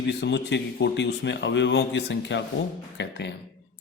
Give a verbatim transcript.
भी समुच्चय की कोटि उसमें अवयवों की संख्या को कहते हैं।